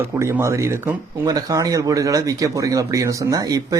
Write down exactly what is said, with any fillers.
கூடிய மாதிரி இருக்கும். உங்களோட காணிகள் வீடுகளை விற்க போறீங்க அப்படின்னு சொன்னா இப்ப